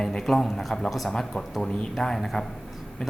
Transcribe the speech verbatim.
ในกล้องนะครับเราก็สามารถกดตัวนี้ได้นะครับไม่